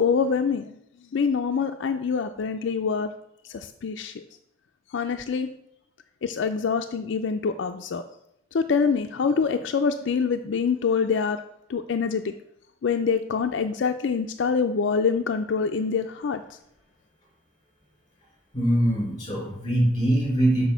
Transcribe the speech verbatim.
overwhelming. Be normal and you apparently were suspicious. Honestly, it's exhausting even to observe. So tell me, how do extroverts deal with being told they are too energetic when they can't exactly install a volume control in their hearts? Hmm, so we deal with it